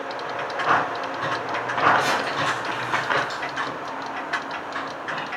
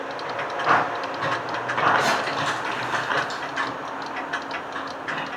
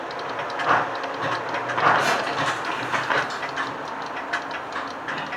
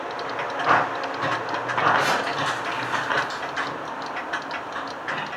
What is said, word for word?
(no speech)